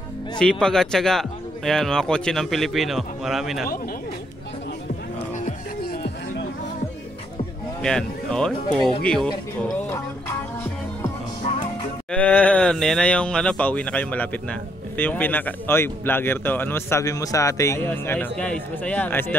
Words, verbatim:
Sipag at syaga. Ayan, mga kotse ng Pilipino. Marami na. Oh. Ayan. Oh, pogi oh. Oh. Ayan, yan na yung ano, pauwi na kayo, malapit na. Ito yung pinaka... Oy, vlogger to. Ano masasabi mo sa ating... Ayos, ano? Guys, masaya. Ayos